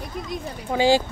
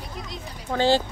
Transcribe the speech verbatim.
অনেক